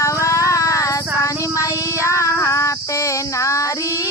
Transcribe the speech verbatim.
मैया हाथे नारी